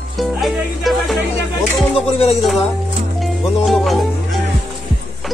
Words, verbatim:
বন্ধ বন্ধ করবে নাকি দাদা? বন্ধ বন্ধ করে